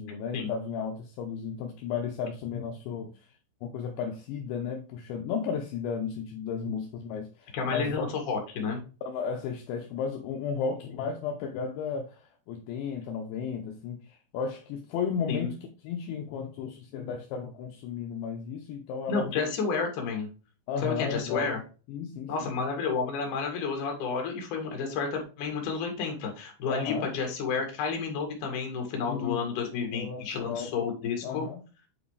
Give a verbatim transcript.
né? Ele estava em alta esse saudosismo, tanto que Miley Cyrus também lançou uma coisa parecida, né? Puxando, não parecida no sentido das músicas, mas Porque a Miley mais lançou rock, né? essa estética, mas um, um rock mais numa pegada oitenta, noventa, assim. Eu acho que foi o momento Sim. que a gente, enquanto sociedade, estava consumindo mais isso, então ela... Não, Jessie Ware também. Sabe Aham, quem é Jessie Ware? sim, sim, Nossa, sim. maravilhoso. O álbum dela é maravilhoso, eu adoro. E foi a Jessie Ware também muitos anos oitenta. Dua Lipa, Aham, Jessie Ware, Kylie Minogue também no final do sim. ano dois mil e vinte Nossa, lançou o disco. Aham.